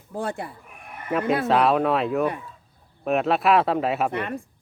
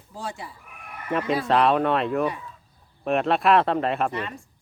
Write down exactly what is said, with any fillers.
บ่จ้ะยังเป็นสาวน้อยอยู่เปิดราคาซ้ำใดครับนี่